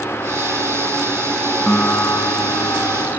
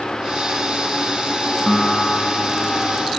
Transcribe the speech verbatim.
(no speech)